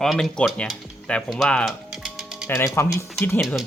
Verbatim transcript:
ราะว่าเป็นกฎไงแต่ผมว่าแต่ในความคิดเห็นส่วน